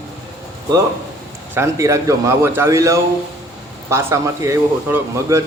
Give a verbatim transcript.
તો શાંતિ રાખજો. માવો ચાવી લઉં, પાસામાંથી આવ્યો થોડોક મગજ